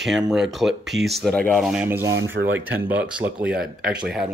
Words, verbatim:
camera clip piece that I got on Amazon for like ten bucks. Luckily, I actually had one.